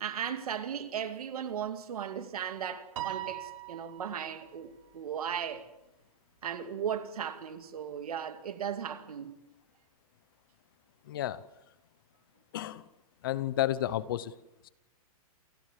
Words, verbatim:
A- and suddenly everyone wants to understand that context, you know, behind why and what's happening. So yeah, it does happen. Yeah, and there is the opposite.